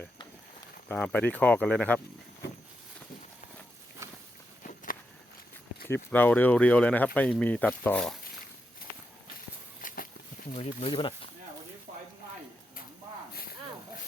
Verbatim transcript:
ตามไปที่คอกกันเลยนะครับคลิปเราเรียวๆเลยนะครับไม่มีตัดต่อเนื้อยิบเนื้อยิบนะเนี่ยวันนี้ไฟไหม้หลังบ้าน